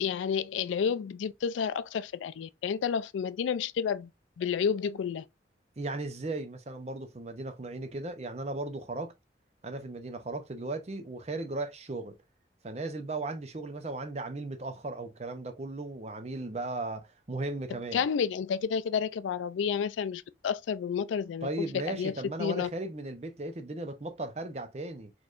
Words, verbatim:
يعني العيوب دي بتظهر اكتر في الارياف، يعني انت لو في المدينه مش هتبقى بالعيوب دي كلها. يعني ازاي مثلا برضو في المدينه اقنعيني كده؟ يعني انا برضو خرجت، انا في المدينه خرجت دلوقتي وخارج رايح الشغل، فنازل بقى وعندي شغل مثلا وعندي عميل متاخر او الكلام ده كله، وعميل بقى مهم طب كمان. كمل، انت كده كده راكب عربيه مثلا مش بتتاثر بالمطر زي ما يكون طيب في ماشي، الارياف طب في ما انا وانا طينه. خارج من البيت لقيت الدنيا بتمطر هرجع تاني.